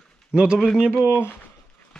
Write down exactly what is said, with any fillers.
No to by nie było